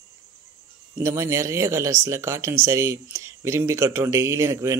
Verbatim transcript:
இந்த மாதிரி நிறைய கலர்ஸில் காட்டன் சாரீ விரும்பி கட்டுறோம், டெய்லி எனக்கு வேணும்